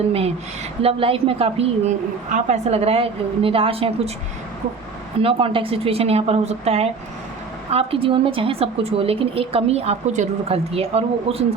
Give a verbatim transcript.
में love life में काफ़ी आप ऐसा लग रहा है निराश हैं, कुछ नो कॉन्टैक्ट सिचुएशन यहाँ पर हो सकता है। आपके जीवन में चाहे सब कुछ हो लेकिन एक कमी आपको ज़रूर खलती है और वो उस